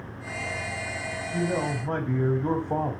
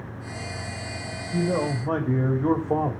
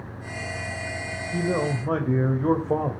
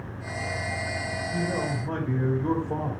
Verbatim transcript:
You know, my dear, your father